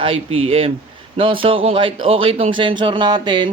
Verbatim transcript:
I P M. No, so kung kahit okay itong sensor natin,